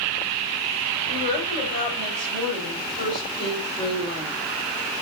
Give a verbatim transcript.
We were up and about next morning when the first big rain went out.